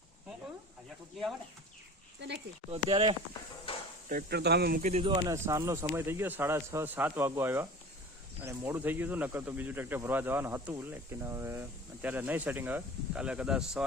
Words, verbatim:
તો અત્યારે ટ્રેક્ટર તો અમે મૂકી દીધું અને સાંજનો સમય થઈ ગયો, સાડા છ સાત વાગવા આવ્યા અને મોડું થઈ ગયું હતું. નકર તો બીજું ટ્રેક્ટર ભરવા જવાનું હતું, લેકિન હવે અત્યારે નહીં સેટિંગ આવે. કાલે કદાચ